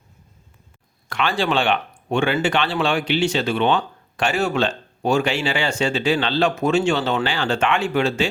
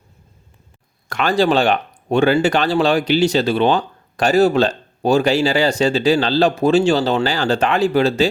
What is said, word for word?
காஞ்ச மிளகா ஒரு ரெண்டு காஞ்ச மிளகா கிள்ளி சேர்த்துக்குருவோம். கருவேப்பிலை ஒரு கை நிறையா சேர்த்துட்டு நல்லா பொரிஞ்சு வந்தோடனே அந்த தாளிப்பு எடுத்து